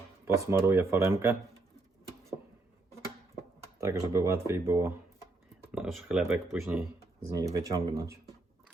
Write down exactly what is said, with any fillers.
posmaruję foremkę, tak żeby łatwiej było nasz chlebek później z niej wyciągnąć.